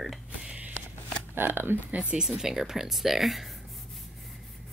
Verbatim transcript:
Um, I see some fingerprints there.